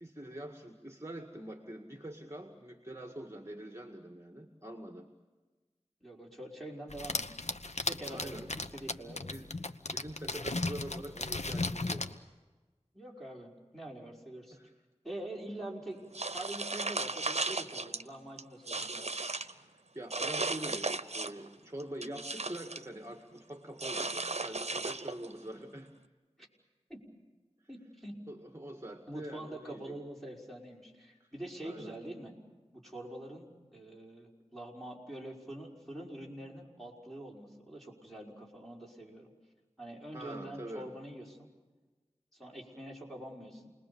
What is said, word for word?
İstediğini yapsın. Israr ettim bak dedim. Bir kaşık al. Müptelası olacaksın. Delireceksin dedim yani. Almadı. Yok o ço- çayından devam et. Şeker alıyor. İstediği kadar. Biz, bizim takımımızda olarak bir ihtiyacımız yok. Yok abi. Ne hali varsa görsün. Eee illa bir tek sadece bir şey var. Çok bir şey var. Lahmacun da söylüyor. Ya adam söylüyor. E, çorbayı yaptık bıraktık hani artık mutfak kapalı. Sadece çorbamız var. o, o saatte. Mutfağın da kapalı olması efsaneymiş. Bir de şey Aynen. Güzel değil mi? Bu çorbaların e, lahma böyle fırın, fırın ürünlerinin altlığı olması. O da çok güzel bir kafa. Onu da seviyorum. Hani önce ha, önden tabii. Çorbanı yiyorsun. Sonra ekmeğine çok abanmıyorsun.